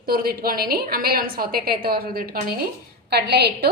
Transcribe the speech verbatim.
ತುರಿದಿಟ್ಕೊಂಡಿನಿ. ಆಮೇಲೆ ಒಂದು ಸೌತೆಕಾಯಿ ತುರಿದಿಟ್ಕೊಂಡಿನಿ. ಕಡಲೆ ಹಿಟ್ಟು